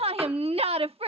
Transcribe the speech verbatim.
I am not afraid.